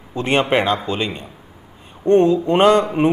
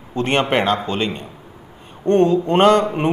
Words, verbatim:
ਉਹਦੀਆਂ ਭੈਣਾਂ ਖੋਹ ਲਈਆਂ। ਉਹ ਉਹਨਾਂ ਨੂੰ